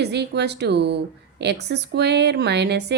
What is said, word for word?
is equals to x square minus